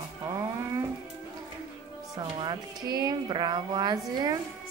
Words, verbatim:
O, sałatki, brawo Azji.